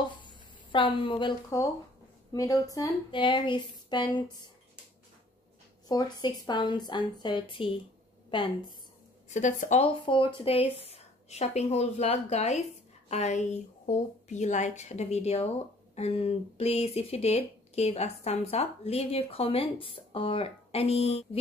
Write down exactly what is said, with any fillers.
from Wilko Middleton. There he spent forty-six pounds and thirty pence. So that's all for today's shopping haul vlog, guys. I hope you liked the video, and please, if you did, give us thumbs up, leave your comments or any